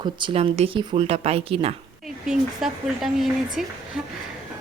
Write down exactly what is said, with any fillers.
খুঁজছিলাম, দেখি ফুলটা পাই কি না। এই পিঙ্ক সা ফুলটা আমি এনেছি,